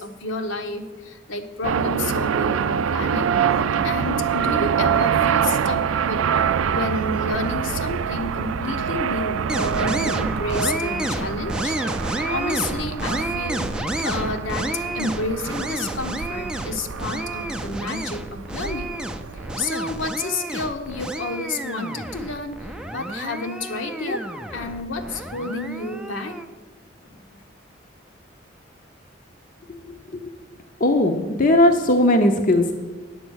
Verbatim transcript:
of your life, like problem solving or planning? And do you ever feel stuck with, when learning something completely new and embrace the challenge? Honestly, I feel uh, that embracing discomfort is part of the magic of learning. So, what's a skill you always wanted to learn but haven't tried yet? And what's holding you back? Oh, there are so many skills